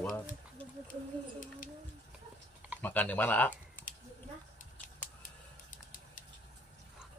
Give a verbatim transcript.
Wah. Makan di mana, A?